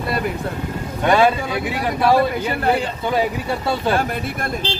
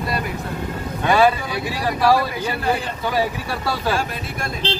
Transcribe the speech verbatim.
Sir और agree करता हूँ, चलो एग्री करता हूँ सर, मेडिकल है।